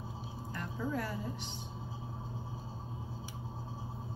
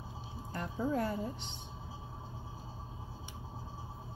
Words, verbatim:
apparatus